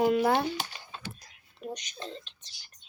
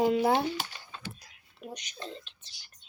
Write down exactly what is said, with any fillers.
Ondan bunu şöyle getirmek.